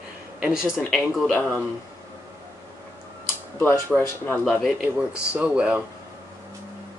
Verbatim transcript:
And it's just an angled um, blush brush, and I love it. It works so well.